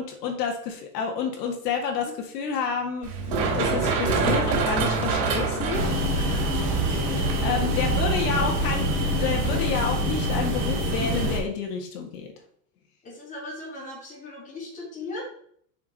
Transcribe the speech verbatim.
und, und, das Gefühl, äh, und uns selber das Gefühl haben, das ist frustrierend, weil ich verstehe es nicht. Ähm, der würde ja auch kein, der würde ja auch nicht einen Beruf wählen, der in die Richtung geht. Es ist aber so, wenn man Psychologie studiert,